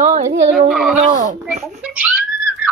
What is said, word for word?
Rồi, thiêu luôn luôn.